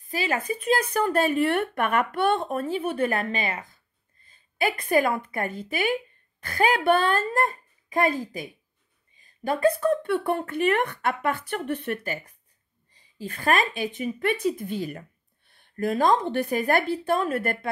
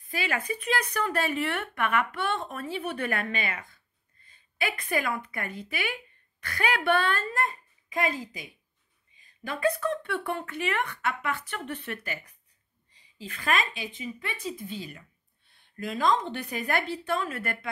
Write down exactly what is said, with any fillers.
c'est la situation d'un lieu par rapport au niveau de la mer. Excellente qualité, très bonne qualité. Donc, qu'est-ce qu'on peut conclure à partir de ce texte? Ifrane est une petite ville. Le nombre de ses habitants ne dépasse